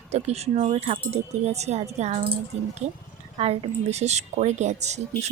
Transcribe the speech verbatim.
তো কৃষ্ণনগরে ঠাকুর দেখতে গেছি আজকে আনন্দের দিনকে, আর বিশেষ করে গেছি কৃষ্ণ